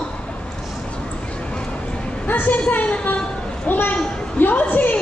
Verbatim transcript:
那现在呢，我们有请。